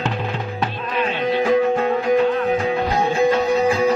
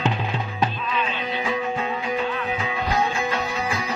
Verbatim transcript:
(no speech)